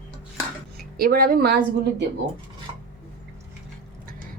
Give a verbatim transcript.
এবার আমি মাছগুলো দেব।